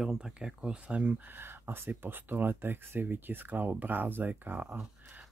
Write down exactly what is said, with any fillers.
tak jako jsem asi po sto letech si vytiskla obrázek a, a